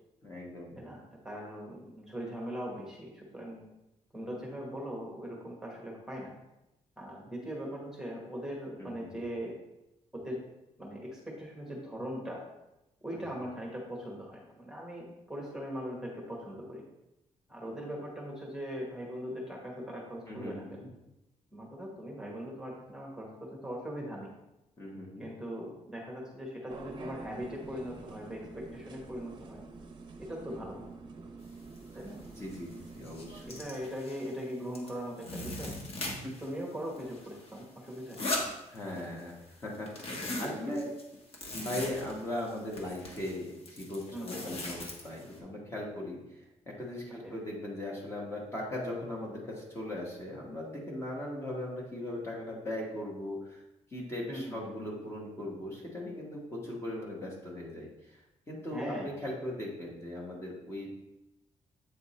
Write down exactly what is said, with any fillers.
একদমই। তাই না? কারণ ঝই ঝামেলাও বেশি। সুতরাং তোমরা যেভাবে বলো ঐরকমটা আসলে হয় না। আর দ্বিতীয় ব্যাপার হচ্ছে ওদের হুম, মানে হুম। যে ওদের মানে এক্সপেকটেশন এর যে ধরনটা, ঐটা হুম, আমার খানিকটা পছন্দ হয় না। মানে আমি পরিশ্রমী মানুষদেরকে পছন্দ করি। আর ওদের ব্যাপারটা হচ্ছে যে ভাই-বন্ধুদের টাকা আছে তারা খরচ হুম, করবে হুম, না কেন? হুম, আমার কথা তুমি ভাই-বন্ধু তোমার পিছনে আমার খরচ করতে তো অসুবিধা নেই। হুম, হুম, হুম, কিন্তু দেখা যাচ্ছে যে সেটা যদি তোমার হ্যাবিট এ পরিণত হয় বা এক্সপেকটেশন এ পরিণত হয়, এটা তো ভালো না। তাই না? জি, জি, জি, জি, অবশ্যই। এটা এটাকে এটাকে গ্রহণ করার মতো একটা বিষয়। তুমিও করো কিছু পরিশ্রম, অসুবিধা নেই। হ্যাঁ। আসলে ভাই আমরা আমাদের লাইফে জীবন হুম, চলাকালীন অবস্থায় যদি আমরা খেয়াল করি, একটা জিনিস খেয়াল জি, করে দেখবেন যে আসলে আমরা টাকা যখন আমাদের কাছে চলে আসে, আমরা দেখি নানানভাবে আমরা কিভাবে টাকাটা ব্যয় করব, কি টাইপের হুম, হুম, শখগুলো পূরণ করব, সেটা নিয়ে কিন্তু প্রচুর পরিমাণে ব্যস্ত হয়ে যাই। কিন্তু হ্যাঁ, আপনি খেয়াল করে দেখবেন যে আমাদের ওই